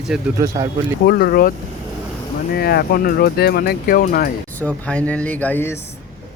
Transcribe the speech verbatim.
দুটো সারপলি ফুল রোদ, মানে এখন রোদে মানে কেউ নাই। So finally guys